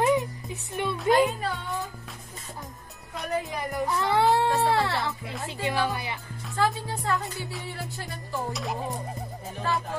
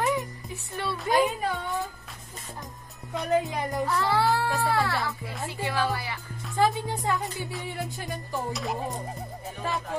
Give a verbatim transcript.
Ay, islog. Ayun o. Color yellow siya. Ah, tapos naka-jumper. Okay, sige mamaya. Sabi niya sa akin, bibili lang siya ng toyo. Tapos,